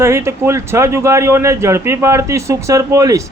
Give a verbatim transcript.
સહિત કુલ છ જુગારીઓને ઝડપી પાડતી સુખસર પોલીસ।